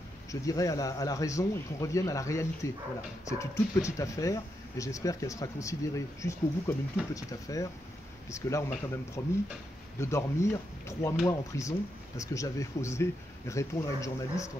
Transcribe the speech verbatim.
je dirais, à la, à la raison et qu'on revienne à la réalité. Voilà. C'est une toute petite affaire et j'espère qu'elle sera considérée jusqu'au bout comme une toute petite affaire, puisque là, on m'a quand même promis de dormir trois mois en prison parce que j'avais osé répondre à une journaliste.